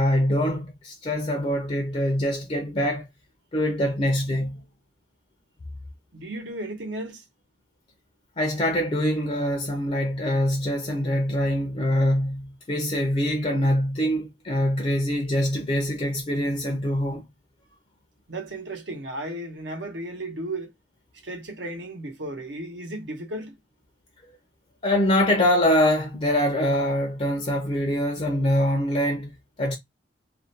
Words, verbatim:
I don't stress about it, uh, just get back to it that next day. Do you do anything else? I started doing uh, some light uh, stress and uh, trying uh, twice a week and nothing uh, crazy, just basic experience and to home. That's interesting. I never really do stretch training before. I- Is it difficult? Uh, not at all. Uh, there are uh, tons of videos and uh, online that